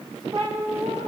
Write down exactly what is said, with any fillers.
(no speech)